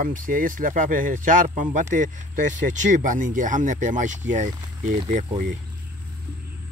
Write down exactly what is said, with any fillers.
हमसे इस लिफाफे से चार पम्प बनते तो इससे छः बनेंगे। हमने पैमाइश किया है, ये देखो ये